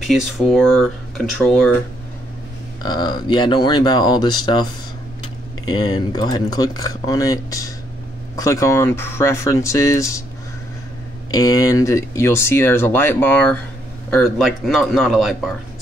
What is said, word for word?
P S four controller. Uh, yeah, don't worry about all this stuff, and go ahead and click on it. Click on preferences, and you'll see there's a light bar, or like not not a light bar.